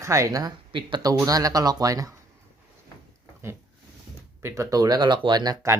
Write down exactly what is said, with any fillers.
ไข่นะปิดประตูนะแล้วก็ล็อกไว้นะปิดประตูแล้วก็ล็อกไว้นะกัน